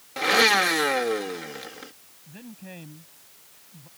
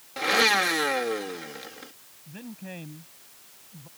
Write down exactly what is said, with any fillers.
Then came